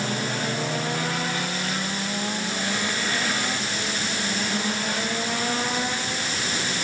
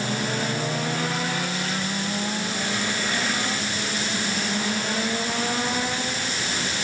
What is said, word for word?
(no speech)